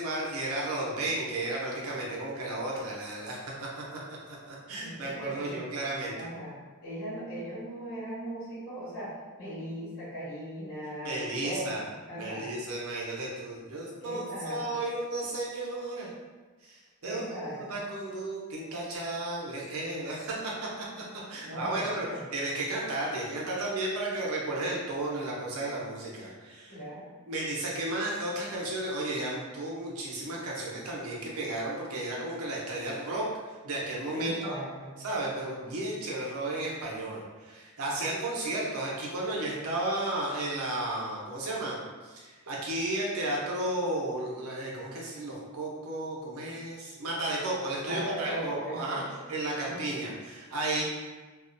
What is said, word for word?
man y eran los veinte, era prácticamente como que la otra, la, la- me acuerdo yo claramente. Ajá, ella no- ellos no eran músicos, o sea, Melissa, Karina, todos, Melissa, ajá, Melissa, imagínate tú, yo so- exacto, soy una señora de una exacto, conducta intachable. eh, no. Ah, no, bueno, pero este, tienes que cantar, tienes que cantar también para que recuerdes el tono y la cosa de la música. claro, Melissa, ¿qué más? Otras canciones. Oye, ella tuvo muchísimas canciones también que pegaron porque era como que la estrella del rock de aquel momento, exacto, ¿sabes? Pero bien chévere el rock en español. Hacían conciertos. Aquí cuando yo estaba en la, ¿cómo se llama? Aquí el teatro, la- eh, ¿cómo es que se Los Cocos, ¿cómo es? Mata de Coco, el estudio Mata de Mata de Coco, Coco, ajá, exacto, en la ujú, Campiña. Ahí